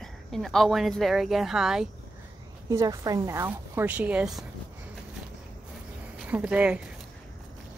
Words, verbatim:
And Owen is there again. Hi. He's our friend now. Where she is. Over there.